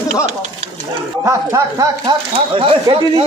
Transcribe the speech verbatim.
থাক থাক থাক থাক থাক কেটে